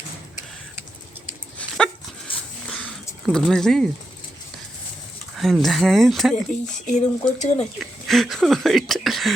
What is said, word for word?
বদমাইশ নেই এরকম করছে না